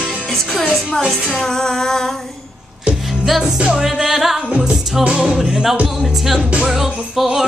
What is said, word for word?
It's Christmas time. There's a story that I was told, and I want to tell the world before